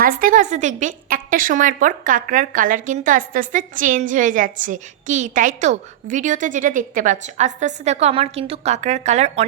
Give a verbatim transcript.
ভাজতে ভাজতে দেখবে একটা সময়ের পর কাঁকড়ার কালার কিন্তু আস্তে আস্তে চেঞ্জ হয়ে যাচ্ছে। কি তাই তো ভিডিওতে যেটা দেখতে পাচ্ছ, আস্তে আস্তে দেখো আমার কিন্তু কাঁকড়ার কালার